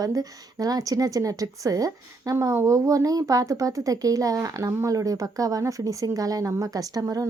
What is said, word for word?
வந்து இதெல்லாம் சின்ன சின்ன ட்ரிக்ஸு. நம்ம ஒவ்வொன்றையும் பார்த்து பார்த்து தைக்கையில் நம்மளுடைய பக்காவான ஃபினிஷிங்கால் நம்ம கஸ்டமரும்